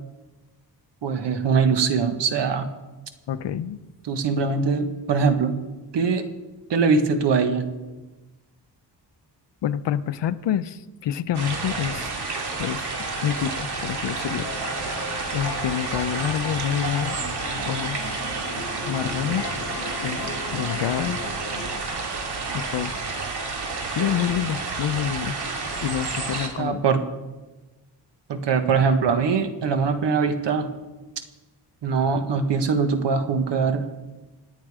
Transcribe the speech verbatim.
pues es una ilusión. O sea, Ok. tú simplemente, por ejemplo, ¿qué, qué le viste tú a ella? Bueno, para empezar, pues físicamente es, es mi tipo, por así decirlo. Eh, tiene el cabello largo, negro, ojos marrones, es delgada y pues, sí, es muy linda, muy, muy linda. Y me gusta como, Ah, como, por, porque, por ejemplo, a mí, el amor a primera vista, no, no pienso que tú puedas juzgar